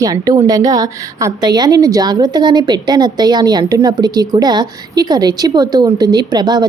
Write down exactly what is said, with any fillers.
అంటూ ఉండగా అత్తయ్య నిన్ను జాగ్రత్తగానే పెట్టాను అత్తయ్య అని అంటున్నప్పటికీ కూడా ఇక రెచ్చిపోతూ ఉంటుంది ప్రభావతి.